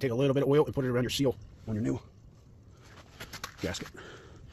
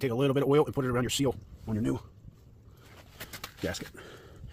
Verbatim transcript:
take a little bit of oil and put it around your seal on your new gasket.